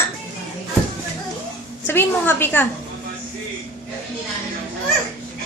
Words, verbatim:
Sabihin mo, happy ka.